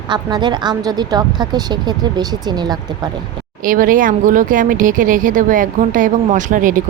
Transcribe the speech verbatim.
আপনাদের আম যদি টক থাকে সেক্ষেত্রে বেশি চিনি লাগতে পারে। এবারে এই আমগুলোকে আমি ঢেকে রেখে দেবো এক ঘন্টা এবং মশলা রেডি